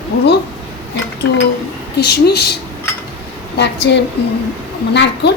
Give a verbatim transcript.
গুঁড়ো, একটু কিশমিশ, লাগছে নারকেল,